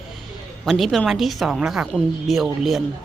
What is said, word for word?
วันนี้เป็นวันที่สองแล้วค่ะคุณเบลเรียน